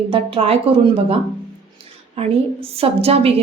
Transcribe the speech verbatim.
एकदा ट्राय करून बघा आणि सब्जा बिगे